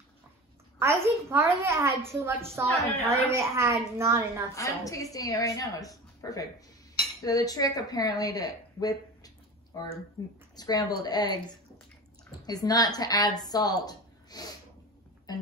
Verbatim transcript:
I think part of it had too much salt no, no, and part no. of it had not enough salt. I'm tasting it right now. It's perfect. So the trick apparently to whipped or scrambled eggs is not to add salt